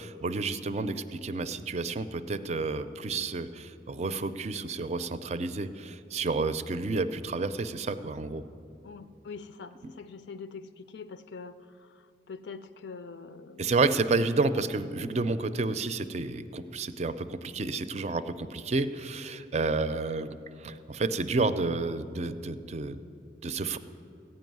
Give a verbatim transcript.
au lieu justement d'expliquer ma situation, peut-être, heu, plus se refocus ou se recentraliser sur, heu, ce que lui a pu traverser, c'est ça quoi, en gros? Mmh, oui, c'est ça, c'est ça que j'essaye de t'expliquer parce que peut-être que Et c'est vrai que c'est pas évident parce que vu que de mon côté aussi c'était compl c'était un peu compliqué et c'est toujours un peu compliqué, heu, en fait, c'est dur de de de de de se f